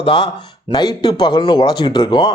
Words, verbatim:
தான் நைட்டு பகல்னு உழைச்சிக்கிட்டு இருக்கோம்.